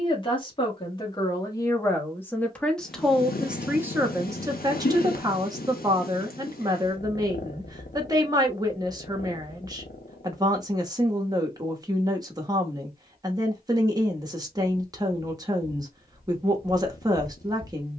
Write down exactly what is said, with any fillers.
he had thus spoken the girl and he arose, and the prince told his three servants to fetch to the palace the father and mother of the maiden, that they might witness her marriage, advancing a single note or a few notes of the harmony, and then filling in the sustained tone or tones with what was at first lacking.